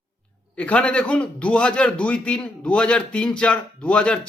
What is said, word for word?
এখানে দেখুন দু হাজার দুই তিন, দু হাজার তিন চার, দু হাজার